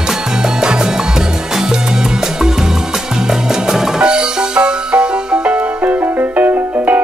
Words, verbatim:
(no speech)